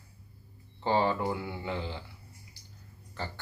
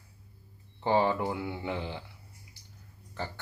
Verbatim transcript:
ก็โดนเอ่อกัก